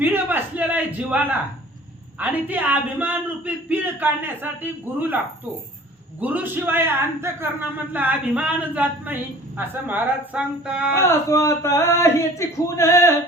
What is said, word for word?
पीळ बसलेला आहे जीवाला आणि ती अभिमान रूपी पीळ काढण्यासाठी गुरु लागतो. गुरुशिवाय अंतःकरणामधला अभिमान जात नाही असं महाराज सांगतात. स्वतः हेच खून